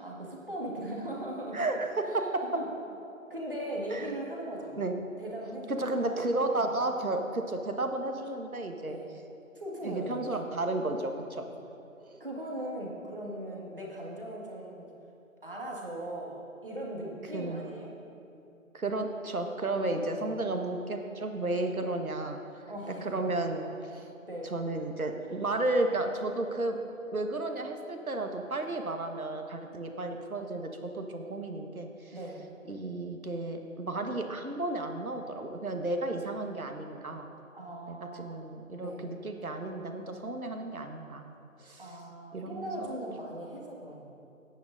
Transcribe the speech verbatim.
아, 수법이다. 근데 얘기를 하는 거죠. 네. 대답을 그쵸. 근데 그러다가 결, 그쵸. 대답은 해주는데 이제 되게 평소랑 다른 거죠. 그쵸. 그거는 그러면 내 감정을 좀 알아줘. 이런 느낌 그, 아니에요? 그렇죠. 그러면 이제 상대가 묻겠죠. 왜 그러냐. 어. 그러면 네. 저는 이제 말을, 그러니까 저도 그 왜 그러냐 했을 때라도 빨리 말하면 갈등이 빨리 풀어지는데 저도 좀 고민인 게 네. 이게 말이 한 번에 안 나오더라고요. 그냥 내가 이상한 게 아닌가. 아. 내가 지금 이렇게 네. 느낄 게 아닌데 혼자 서운해하는 게 아닌가. 아. 이런 생각을 좀 더 많이 해서